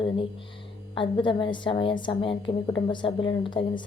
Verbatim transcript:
అద్భుతమైన సమయం సమయానికి మీ కుటుంబ సభ్యుల నుండి తగిన